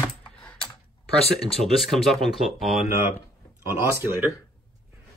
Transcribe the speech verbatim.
Press it until this comes up on, on, uh, on Osculator.